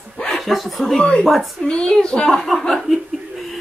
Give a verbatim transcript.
Сейчас, сейчас, смотри, бац! Миша!